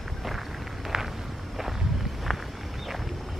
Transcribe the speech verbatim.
(no speech)